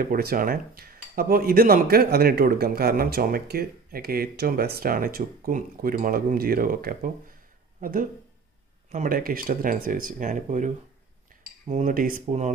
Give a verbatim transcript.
പൊടിച്ചതാണ്. അപ്പോൾ ഇത് നമുക്ക് അതിനിട്ട് കൊടുക്കാം. കാരണം ചുമയ്ക്ക് ഒക്കെ ഏറ്റവും ബെസ്റ്റാണ് ചുക്കും കുരുമുളകും ജീരകവും ഒക്കെ. അപ്പോൾ അത് നമ്മുടെയൊക്കെ ഇഷ്ടത്തിനനുസരിച്ച് ഞാനിപ്പോൾ ഒരു മൂന്ന് ടീസ്പൂണോളം